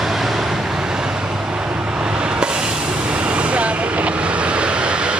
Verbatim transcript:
Grabe.